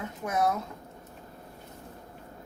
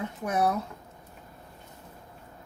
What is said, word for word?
well.